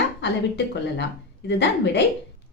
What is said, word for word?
அளவிட்டுக் கொள்ளலாம். இதுதான் விடை.